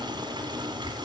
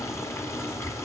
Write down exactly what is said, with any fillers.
(no speech)